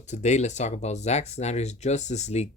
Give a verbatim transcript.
Today, let's talk about Zack Snyder's Justice League